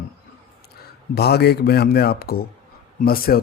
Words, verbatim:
भाग एक में हमने आपको मत्स्य